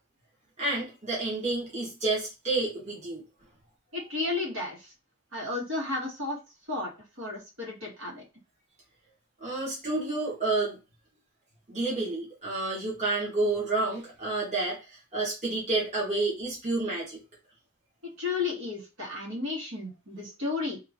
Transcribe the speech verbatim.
And the ending is just stay with you. It really does. I also have a soft spot for Spirited Away. Uh, Studio uh, Ghibli, uh, you can't go wrong uh, there. Uh, Spirited Away is pure magic. It truly is the animation, the story,